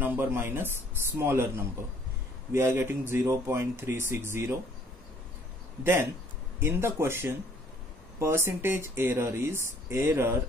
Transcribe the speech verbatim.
number minus smaller number. We are getting zero point three six zero. Then in the question, percentage error is error